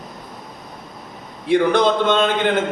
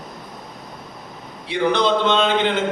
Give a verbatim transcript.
ఈ రెండో వర్తమానానికి నేను